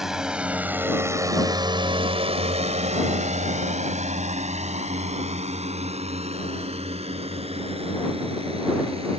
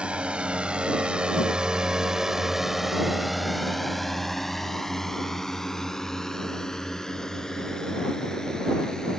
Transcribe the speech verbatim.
(no speech)